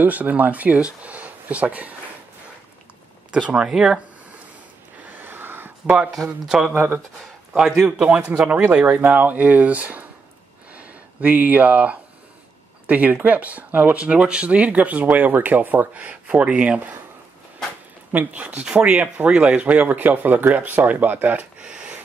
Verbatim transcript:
An inline fuse, just like this one right here. But so I do the only things on the relay right now is the uh, the heated grips, uh, which which the heated grips is way overkill for forty amp. I mean, forty amp relay is way overkill for the grips. Sorry about that.